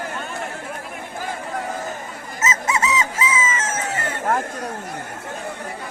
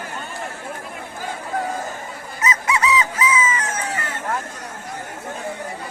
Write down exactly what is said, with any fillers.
(no speech)